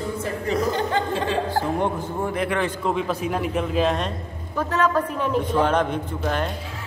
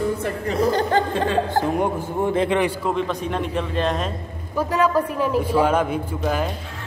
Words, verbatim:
सोंगो खुशबू देख रहे हो, इसको भी पसीना निकल गया है, उतना पसीना निकला, पिछवाड़ा भीग चुका है।